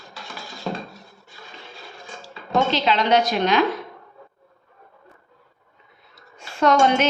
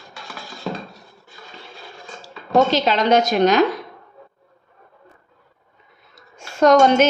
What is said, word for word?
Okay, கலந்தாச்சுங்க. So வந்து